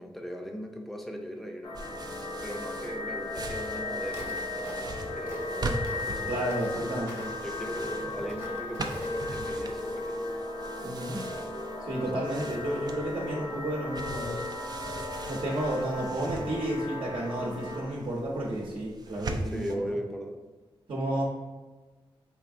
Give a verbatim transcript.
encontré a alguien que pueda hacer yo y reír. Pero no que me gusta que sea un modelo. Claro, exactamente. Yo quiero que sea un talento que pueda hacer eso. Sí, totalmente. Yo, yo creo que también un poco de lo mismo. No, tengo, no, no puedo mentir y decirte acá, no, el físico no me importa porque sí, claro. Sí, obvio me importa. Tomo